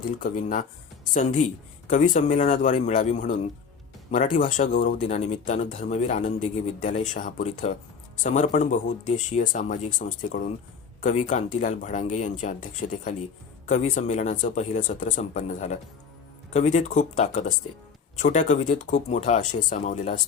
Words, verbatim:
कवींना संधी कवी संमेलनाद्वारे मिळावी म्हणून मराठी भाषा गौरव दिनानिमित्तानं धर्मवीर आनंद दिघे विद्यालय शहापूर इथं समर्पण बहुउद्देशीय सामाजिक संस्थेकडून कवी कांतीलाल भडांगे यांच्या अध्यक्षतेखाली कवी संमेलनाचं पहिलं सत्र संपन्न झालं. कवितेत खूप ताकद असते. छोट्या कवितेत खूप मोठा आशय सामावलेला असतो.